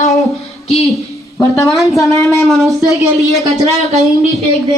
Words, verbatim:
कि वर्तमान समय में मनुष्य के लिए कचरा कहीं भी फेंक दे